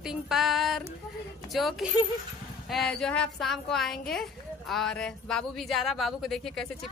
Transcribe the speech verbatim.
Shooting पर, जो कि जो है अब शाम को आएंगे। और बाबू भी जा रहा, बाबू को देखिए कैसे चिप